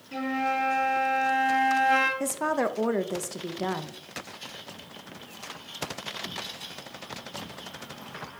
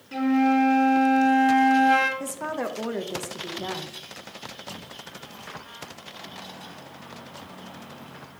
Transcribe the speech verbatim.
His father ordered this to be done.